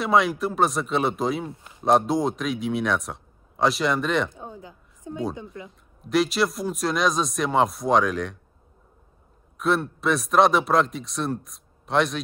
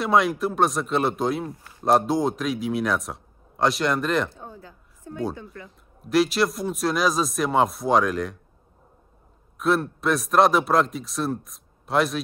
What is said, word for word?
se mai întâmplă să călătorim la două trei dimineața. Așa e, Andreea? Oh, da. Se mai Bun. întâmplă. De ce funcționează semafoarele când pe stradă, practic, sunt, hai să